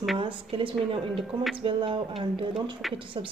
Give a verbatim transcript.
mask. Let me know in the comments below, and uh, don't forget to subscribe.